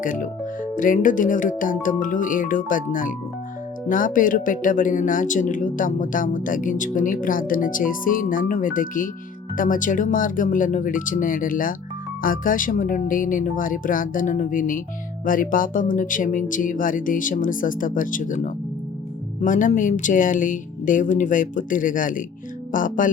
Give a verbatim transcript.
రెండు దినవృత్తాంతములు ఏడు పద్నాలుగు. నా పేరు పెట్టబడిన నా జనులు తమ్ము తాము తగ్గించుకుని ప్రార్థన చేసి నన్ను వెదకి తమ చెడు మార్గములను విడిచిన ఎడల ఆకాశము నుండి నేను వారి ప్రార్థనను విని వారి పాపమును క్షమించి వారి దేశమును స్వస్థపరచుదును. మనం ఏం చేయాలి? దేవుని వైపు తిరగాలి. పాపాల